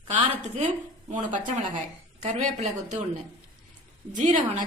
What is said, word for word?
காரத்துக்கு மூணு பச்சை மிளகாய், கருவேப்பிலை கொத்து ஒன்று, ஜீரகம்